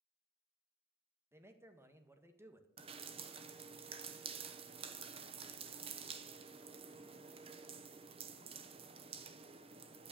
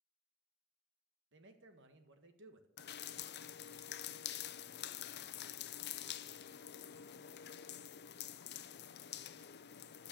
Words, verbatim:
They make their money, and what do they do with it?